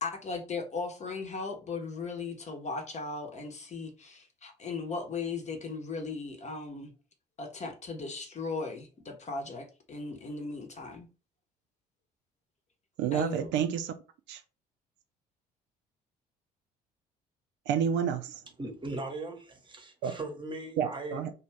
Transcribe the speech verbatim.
act like they're offering help, but really to watch out and see in what ways they can really um, attempt to destroy the project in, in the meantime. Love it. Thank you so much. Anyone else? Nadia, for me, yeah, I